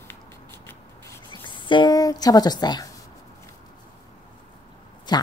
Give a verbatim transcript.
쓱쓱 잡아줬어요. 자,